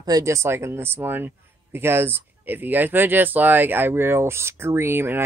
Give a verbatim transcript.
put a dislike on this one, because if you guys put a dislike, I will scream and I